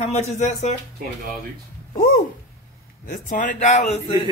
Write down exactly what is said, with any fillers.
How much is that, sir? Twenty dollars each. Ooh, it's twenty dollars.